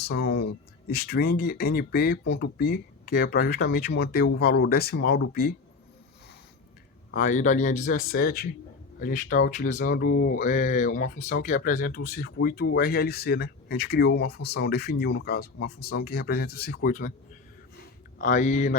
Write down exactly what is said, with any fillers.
são string np.pi, que é para justamente manter o valor decimal do pi. Aí da linha dezessete, a gente está utilizando é, uma função que representa o circuito R L C, né? A gente criou uma função, definiu no caso, uma função que representa o circuito, né? Aí na